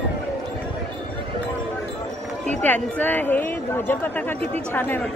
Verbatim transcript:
ती त्यांचं हे ध्वजपताका किती छान आहे बघा.